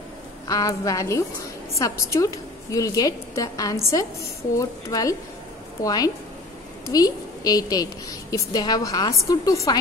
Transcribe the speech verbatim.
R value, substitute, you will get the answer four twelve point three eight eight. If they have asked to find